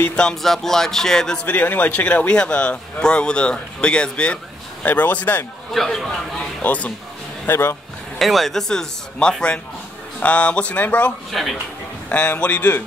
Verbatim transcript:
Thumbs up, like, share this video. Anyway, check it out. We have a bro with a big ass beard. Hey bro, what's your name? Josh. Awesome. Hey bro. Anyway, this is my friend. Um, what's your name, bro? Jamie. And what do you do?